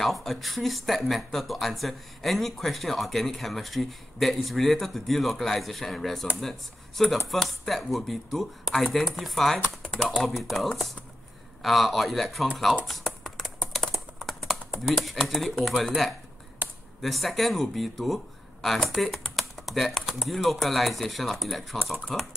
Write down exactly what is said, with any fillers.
a three-step method to answer any question in organic chemistry that is related to delocalization and resonance. So the first step would be to identify the orbitals uh, or electron clouds which actually overlap. The second would be to uh, state that delocalization of electrons occur.